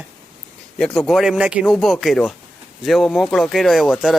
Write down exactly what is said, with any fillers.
એક તો ઘોડીમાં નાખીને ઊભો કર્યો, જેવો મોકળો કર્યો એવો તરત